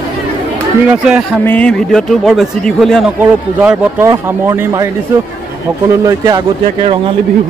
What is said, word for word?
ঠিক আছে, আমি ভিডিঅ'টো বৰ বেছি দীঘলীয়া নকৰোঁ। পূজাৰ বতৰ সামৰণি মাৰি দিছোঁ। সকলোলৈকে আগতীয়াকৈ ৰঙালী বিহু